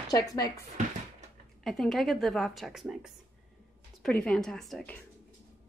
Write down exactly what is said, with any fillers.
Chex Mix. I think I could live off Chex Mix. It's pretty fantastic.